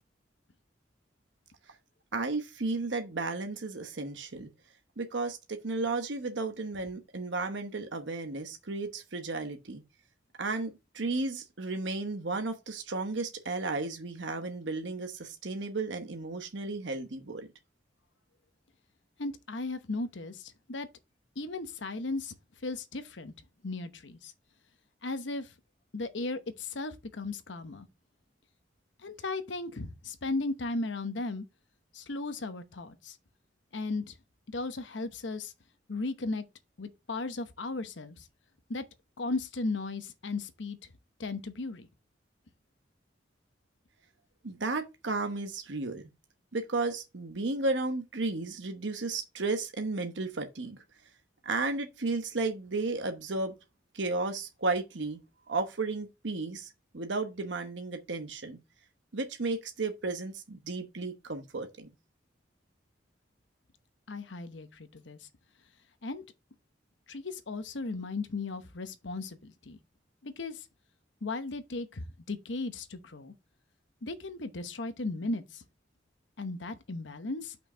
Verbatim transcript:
I feel that balance is essential because technology without env- environmental awareness creates fragility, and trees remain one of the strongest allies we have in building a sustainable and emotionally healthy world. And I have noticed that even silence feels different near trees, as if the air itself becomes calmer. And I think spending time around them slows our thoughts and it also helps us reconnect with parts of ourselves that constant noise and speed tend to bury. That calm is real because being around trees reduces stress and mental fatigue, and it feels like they absorb chaos quietly, offering peace without demanding attention, which makes their presence deeply comforting. I highly agree to this. And trees also remind me of responsibility because while they take decades to grow, they can be destroyed in minutes. And that imbalance